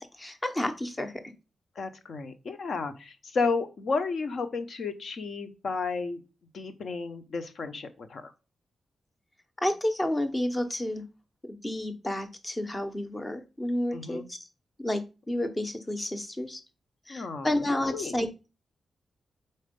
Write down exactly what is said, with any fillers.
Like, I'm happy for her. That's great. Yeah. So, what are you hoping to achieve by deepening this friendship with her? I think I want to be able to be back to how we were when we were Mhm. kids. Like we were basically sisters. But Oh, now it's sweet. like